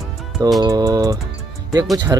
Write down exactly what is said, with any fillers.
तो ये कुछ हर